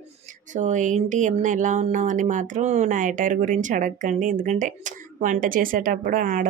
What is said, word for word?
so ఏంటి ఏమన్నా ఎలా ఉన్నావు అని మాత్రం నా ఎటైర్ గురించి అడగకండి, ఎందుకంటే వంట చేసేటప్పుడు ఆడ